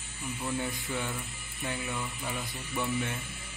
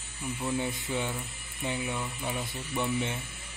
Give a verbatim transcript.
Bhubaneswar, Bangalore, Balasore, Bombay,